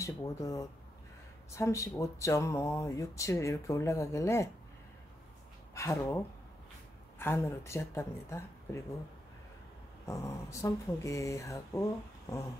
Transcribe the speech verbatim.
삼십오 도 삼십오 점 육 칠 이렇게 올라가길래 바로 안으로 들였답니다. 그리고 어, 선풍기하고 어,